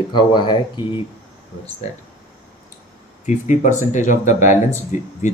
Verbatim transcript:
लिखा हुआ है कि fifty percentage of the balance with